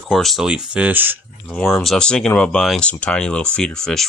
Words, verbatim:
Of course, they'll eat fish and worms. I was thinking about buying some tiny little feeder fish